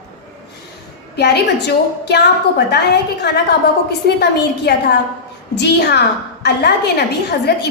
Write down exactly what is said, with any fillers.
प्यारे बच्चों, क्या आपको पता है कि खाना काबा को किसने तामीर किया था? जी हाँ, अल्लाह के नबी हज़रत